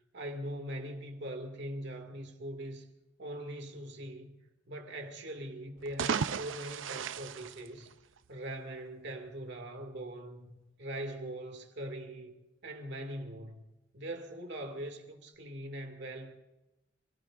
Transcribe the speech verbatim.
I know many people think Japanese food is only sushi, but actually they have so many types of dishes: ramen, tempura, udon, rice balls, curry, and many more. Their food always looks clean and well